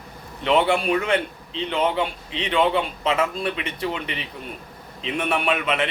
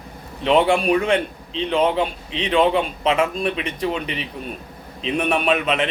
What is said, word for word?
ലോകം മുഴുവൻ ഈ ലോകം ഈ രോഗം പടർന്നു പിടിച്ചുകൊണ്ടിരിക്കുന്നു. ഇന്ന് നമ്മൾ വളരെ